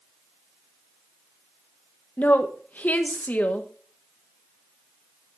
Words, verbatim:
No, his seal.